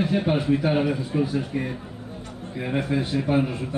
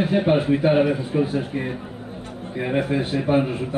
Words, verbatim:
Para explicar a veces cousas que, que a veces sepan resultar